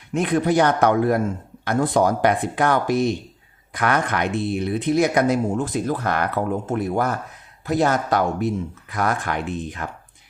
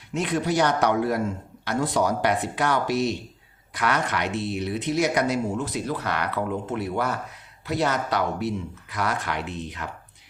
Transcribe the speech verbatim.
นี่คือพญาเต่าเรือนอนุสรณ์แปดสิบเก้าปีค้าขายดีหรือที่เรียกกันในหมู่ลูกศิษย์ลูกหาของหลวงปู่หลิวว่าพญาเต่าบินค้าขายดีครับ